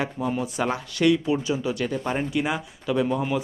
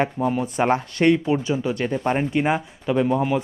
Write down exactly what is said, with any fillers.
মোহাম্মদ সালাহ সেই পর্যন্ত যেতে পারেন কিনা, তবে মোহাম্মদ